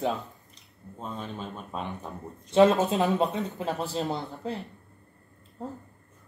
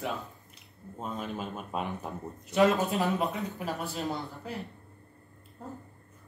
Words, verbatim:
lang. Mukha nga ni Marimar parang tambucho. Sa lokasyon namin bakit hindi ko pinapansin yung mga kape. Huh?